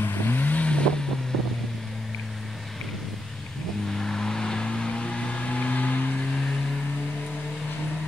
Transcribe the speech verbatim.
(no speech)